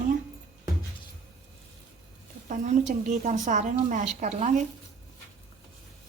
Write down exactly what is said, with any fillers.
ਤੇ ਆਪਾਂ ਇਹਨਾਂ ਨੂੰ ਚੰਗੀ ਤਰ੍ਹਾਂ ਸਾਰਿਆਂ ਨੂੰ ਮੈਸ਼ ਕਰ ਲਾਂਗੇ।